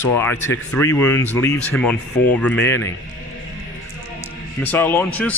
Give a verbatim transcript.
So I take three wounds, leaves him on four remaining. Missile launchers.